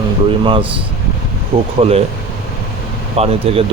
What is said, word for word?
রুই মাছ কুক হলে পানি থেকে